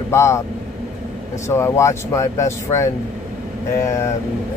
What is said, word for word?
Bob. And so I watched my best friend and